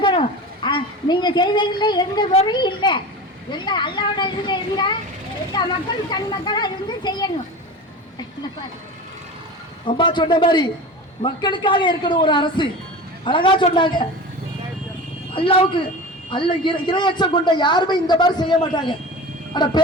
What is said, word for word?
நீங்க செய்வதில்லை எந்த குறையும் இல்லை. எல்லாம் அல்லாவோட இதுல இருந்தா எல்லா மக்களும் தனி மக்களா இருந்து செய்யணும். அம்மா சொன்ன மாதிரி மக்களுக்காக இருக்கணும் ஒரு அரசு. அழகா சொன்னாங்க. அல்லாவுக்கு அல்ல இரையச்சம் கொண்ட யாருமே இந்த மாதிரி செய்ய மாட்டாங்க.